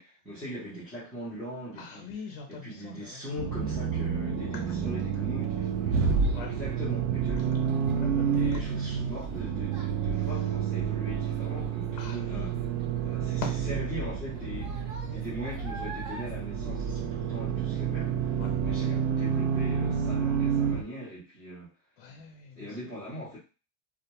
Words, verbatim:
Donc ça, il y avait des claquements de langue Ah oui, j'ai et entendu puis ça, des des ouais. sons comme ça que des des sons électroniques. Voilà, exactement, exactement et je trouve je trouve marrant de de de de voir comment ça a évolué différemment, que tout le monde va va s'est s'est servi en fait des des des moyens qui nous ont été donnés à la naissance, qui sont pourtant tous les mêmes, Ouais. mais chacun peut développer, heu, sa langue à sa manière et puis, heu Ouais, oui, et bien sûr. indépendamment en fait.